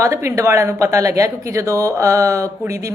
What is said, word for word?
ਬਾਅਦ ਪਿੰਡ ਵਾਲਿਆਂ ਨੂੰ ਪਤਾ ਲੱਗਿਆ, ਕਿਉਂਕਿ ਜਦੋਂ ਕੁੜੀ ਦੀ